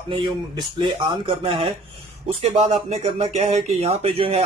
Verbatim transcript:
आपने ये display on करना है। उसके बाद आपने करना क्या है कि यहाँ पे जो है